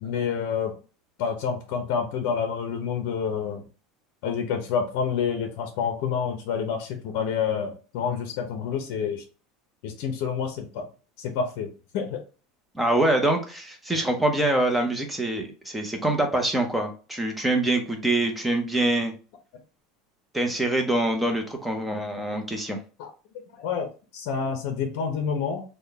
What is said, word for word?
Mais euh, par exemple, quand tu es un peu dans la- dans le monde, euh, vas-y, quand tu vas prendre les, les transports en commun ou tu vas aller marcher pour aller euh, te rendre jusqu'à ton boulot, c'est, j'estime selon moi, c'est pas, c'est parfait. Ah ouais, donc si je comprends bien, euh, la musique, c'est, c'est, c'est comme ta passion, quoi. Tu, tu aimes bien écouter, tu aimes bien t'insérer dans, dans le truc en, en question. Ouais, ça, ça dépend des moments.